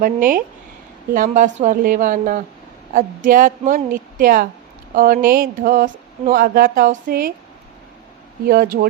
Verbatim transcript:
બંને લાંબા સ્વર લેવાના. અધ્યાત્મ નિત્યા અને ધ નો આઘાત આવશે. ય જોડ